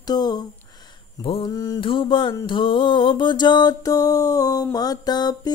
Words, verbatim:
বন্ধু বান্ধব যত মাতা